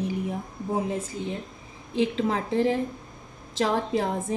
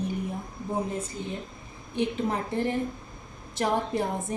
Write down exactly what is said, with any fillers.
लिया, बोनलेस लिया, एक टमाटर है, चार प्याज हैं,